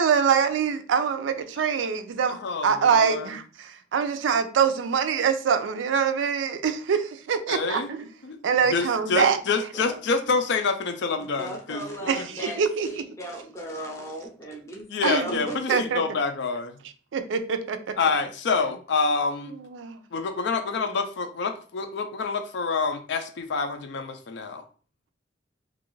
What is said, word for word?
Like I need, I want to make a trade because I'm oh, I, like, I'm just trying to throw some money at something. You know what I mean? Hey. And let it come just, back. Just, just, just don't say nothing until I'm done. Girl, and be yeah, yeah. Put your seatbelt back on. All right, so um, we're, we're gonna we're gonna look for we're, look, we're, we're gonna look for um S and P five hundred members for now.